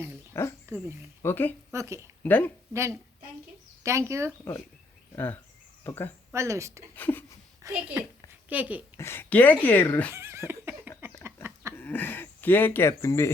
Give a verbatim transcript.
okay okay done done thank you thank you ಹಾಂ ಪಕ್ಕ all the best ಕೇಕೆ ಕೇಕೆ ಕೇಕೆ ಕೇಕೆ ತುಂಬಿ